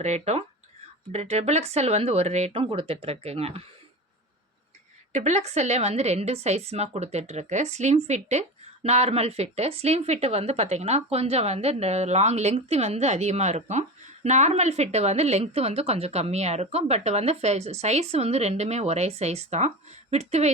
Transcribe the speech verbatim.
ரேட்டும் triple XL வந்து ஒரு ரேட்டும் கொடுத்துட்ருக்குங்க. ட்ரிபிள் எக்ஸ்எல்லே வந்து ரெண்டு சைஸுமா கொடுத்துட்ருக்கு. Slim fit, normal fit. Slim fit வந்து பார்த்திங்கன்னா கொஞ்சம் வந்து லாங் லெங்க்த்து வந்து அதிகமாக இருக்கும். நார்மல் ஃபிட்டு வந்து லெங்க்த்து வந்து கொஞ்சம் கம்மியாக இருக்கும். பட் வந்து சைஸ் வந்து ரெண்டுமே ஒரே சைஸ் தான். விட்த்து